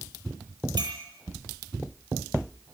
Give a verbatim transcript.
(no speech)